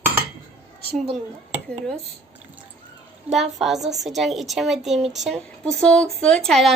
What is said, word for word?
Şimdi bunu yapıyoruz. Ben fazla sıcak içemediğim için bu soğuk su çaydan